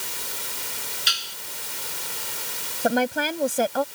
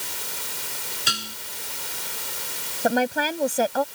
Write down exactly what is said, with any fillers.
But my plan will set up.